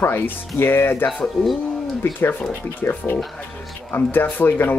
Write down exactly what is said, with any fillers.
price. Yeah, definitely. Ooh, be careful, be careful. I'm definitely gonna